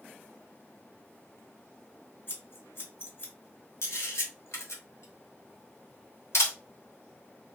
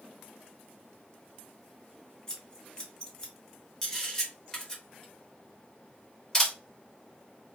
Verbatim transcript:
(no speech)